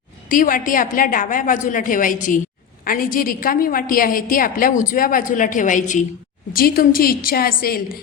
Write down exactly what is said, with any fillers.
ती वाटी आपल्या डाव्या बाजूला ठेवायची आणि जी रिकामी वाटी आहे ती आपल्या उजव्या बाजूला ठेवायची. जी तुमची इच्छा असेल